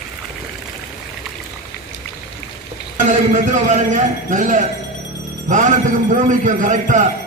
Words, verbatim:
மெதுவா பாருங்க, நல்ல வானத்துக்கும் பூமிக்கும் கரெக்டா